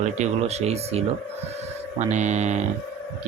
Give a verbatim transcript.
কোয়ালিটিগুলো সেই ছিল, মানে